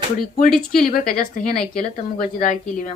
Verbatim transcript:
थोडी कोरडीच केली बरं का, जास्त हे नाही केलं. तर मुगाची डाळ केली